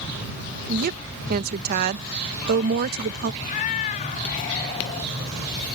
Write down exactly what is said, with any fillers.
"Yep," answered Tad, though more to the point.